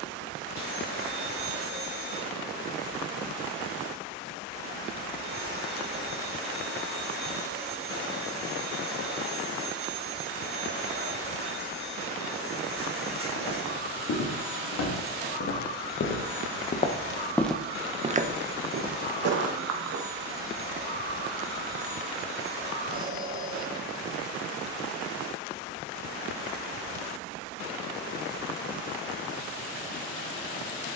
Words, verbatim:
(no speech)